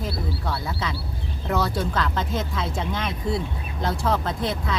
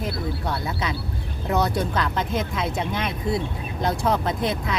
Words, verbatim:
ประเทศอื่นก่อนแล้วกันรอจนกว่าประเทศไทยจะง่ายขึ้นเราชอบประเทศไทย